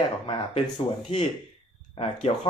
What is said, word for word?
กออกมาเป็นส่วนที่เกี่ยวข้อง